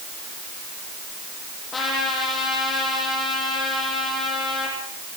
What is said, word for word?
(no speech)